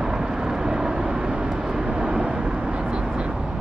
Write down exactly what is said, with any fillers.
(no speech)